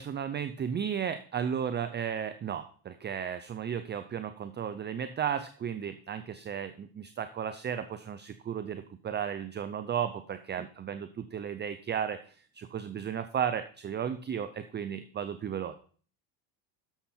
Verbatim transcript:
Personalmente mie, allora, ehm, no, perché sono io che ho pieno controllo delle mie task, quindi anche se m mi stacco la sera, poi sono sicuro di recuperare il giorno dopo, perché avendo tutte le idee chiare su cosa bisogna fare, ce le ho anch'io e quindi vado più velo